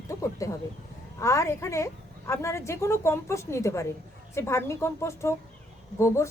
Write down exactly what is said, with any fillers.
করতে হবে। আর এখানে আপনারা যে কোনো কম্পোস্ট নিতে পারেন, সে ভার্মি কম্পোস্ট হোক, গোবর